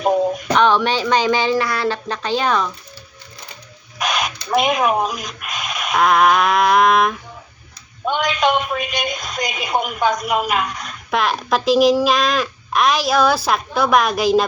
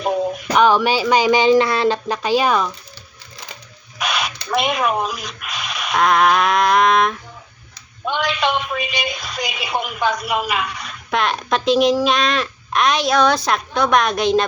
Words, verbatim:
Oo. Oh, may, may, may nahanap na kayo? Mayroon. Ah. Oh, ito, pwede, pwede kong bagno na. Pa, patingin nga. Ay, oh, sakto, bagay na